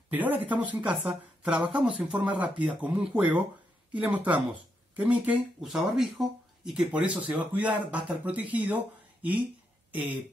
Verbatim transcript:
Pero ahora que estamos en casa, trabajamos en forma rápida como un juego y le mostramos que Mickey usa barbijo y que por eso se va a cuidar, va a estar protegido y eh,